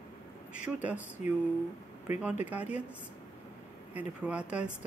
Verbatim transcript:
shoot us, you bring on the Guardians, and the Prowata is the